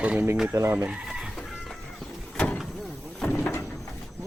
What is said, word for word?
Pamimingwita namin.